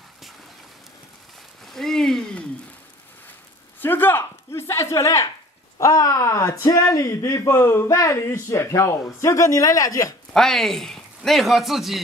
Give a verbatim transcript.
哎，小哥有啥说嘞？啊，千里冰封，万里雪飘。小哥你来两句。哎，奈何自己